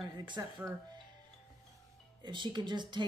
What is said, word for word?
except for if she can just take